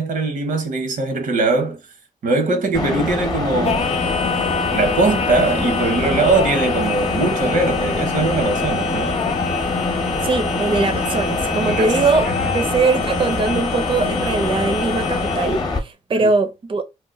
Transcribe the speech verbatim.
estar en Lima, sino quizás en otro lado, me doy cuenta que Perú tiene como la costa y por el otro lado tiene como mucho verde, eso es el Amazonas, ¿no? Sí, en el Amazonas. Como te digo, te estoy ahorita contando un poco en realidad en Lima capital, pero bu-